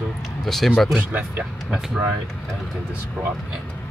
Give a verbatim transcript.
So the same button? Push left, yeah. Left, okay. Right, and you can just scroll up and